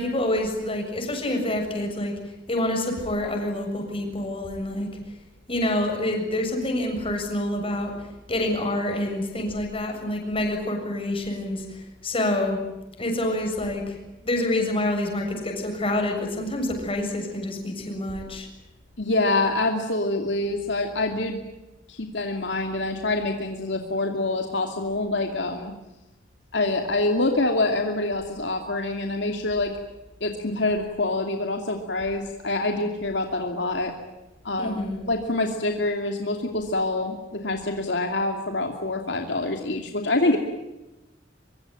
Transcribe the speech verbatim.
People always, like, especially if they have kids, like, they want to support other local people, and, like, you know, it, there's something impersonal about getting art and things like that from, like, mega corporations. So it's always, like, there's a reason why all these markets get so crowded, but sometimes the prices can just be too much. Yeah, absolutely. So I, I do keep that in mind, and I try to make things as affordable as possible. Like, um, I, I look at what everybody else is offering, and I make sure, like, it's competitive quality, but also price. I, I do care about that a lot. Um, mm-hmm. Like, for my stickers, most people sell the kind of stickers that I have for about four or five dollars each, which I think